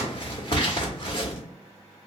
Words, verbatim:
(no speech)